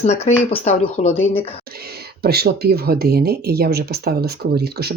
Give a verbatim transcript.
Накрию, поставлю в холодильник. Пройшло півгодини, і я вже поставила сковорідку, щоб